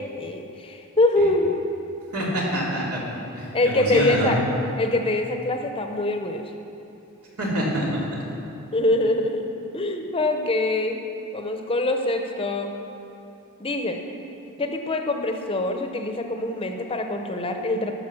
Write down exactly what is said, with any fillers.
El que te dio esa, el que te dio esa clase está muy orgulloso. Ok, vamos con lo sexto. Dice, ¿qué tipo de compresor se utiliza comúnmente para controlar el